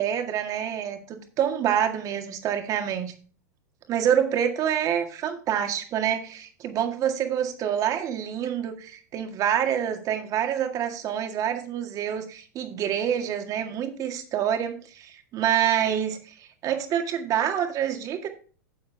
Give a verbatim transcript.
pedra, né? É tudo tombado mesmo, historicamente. Mas Ouro Preto é fantástico, né? Que bom que você gostou. Lá é lindo, tem várias, tem várias atrações, vários museus, igrejas, né? Muita história. Mas antes de eu te dar outras dicas,